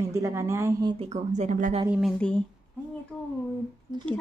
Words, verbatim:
मेहंदी लगाने आए हैं। देखो ज़ैनब लगा रही है मेहंदी। नहीं ये तो